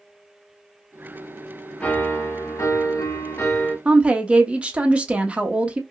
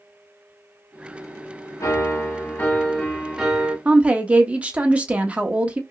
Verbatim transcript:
Pompey gave each to understand how old he